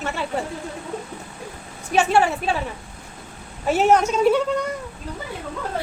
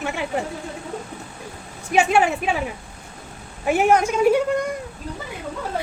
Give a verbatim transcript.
மாத்திரம் இருக்கு. Speedo speedo வரங்க ஸ்பீடா வரங்க. ஐயோ அரிசி கம்பி என்ன பண்ணா? ரொம்ப ரொம்ப